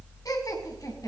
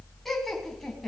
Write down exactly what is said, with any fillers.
(no speech)